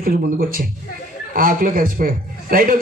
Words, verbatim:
ముందుకు వచ్చాయి ఆకులో కలిసిపోయావు రైట్.